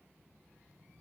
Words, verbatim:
(no speech)